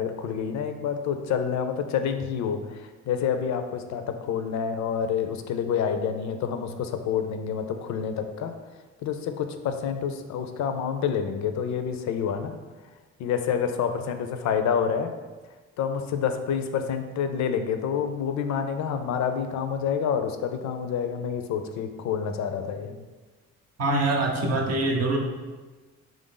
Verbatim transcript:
अगर खुल गई ना एक बार तो चलना मतलब चलेगी ही वो। जैसे अभी आपको स्टार्टअप खोलना है और उसके लिए कोई आइडिया नहीं है तो हम उसको सपोर्ट देंगे मतलब खुलने तक का, फिर उससे कुछ परसेंट उस उसका अमाउंट ले लेंगे। तो ये भी सही हुआ ना कि जैसे अगर सौ परसेंट उसे फ़ायदा हो रहा है तो हम उससे दस बीस परसेंट ले लेंगे, तो वो भी मानेगा, हमारा भी काम हो जाएगा और उसका भी काम हो जाएगा। मैं ये सोच के खोलना चाह रहा था ये। हाँ यार, अच्छी बात है ये, जरूर